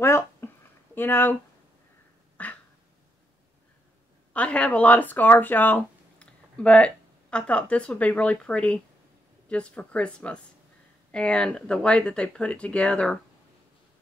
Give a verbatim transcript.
Well, you know, I have a lot of scarves, y'all, but I thought this would be really pretty just for Christmas. And the way that they put it together,